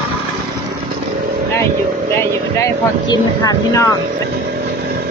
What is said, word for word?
ได้อยู่ได้อยู่ได้พอกินค่ะพี่น้อง